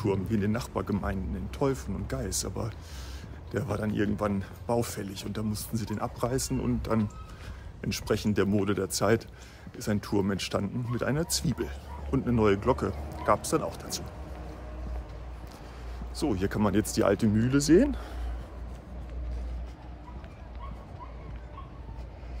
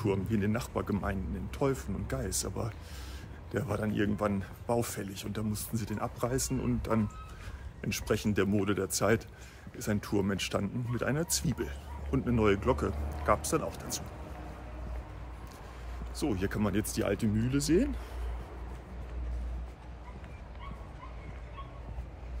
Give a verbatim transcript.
Turm wie in den Nachbargemeinden in Teufen und Geis, aber der war dann irgendwann baufällig und da mussten sie den abreißen und dann entsprechend der Mode der Zeit ist ein Turm entstanden mit einer Zwiebel und eine neue Glocke gab es dann auch dazu. So, hier kann man jetzt die alte Mühle sehen.